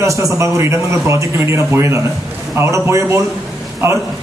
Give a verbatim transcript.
രാഷ്ട്രസഭ ഒരു ഇടമംഗൽ പ്രോജക്റ്റിന് വേണ്ടി ഞാൻ പോയതാണ്. അവിടെ പോയപ്പോൾ അവർ